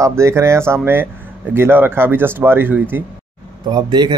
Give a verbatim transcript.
आप देख रहे हैं सामने गीला और रखा, भी जस्ट बारिश हुई थी। तो आप देख